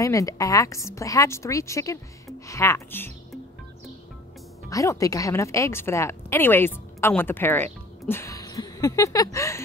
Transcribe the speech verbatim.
Diamond axe. Hatch three chicken. Hatch. I don't think I have enough eggs for that. Anyways, I want the parrot.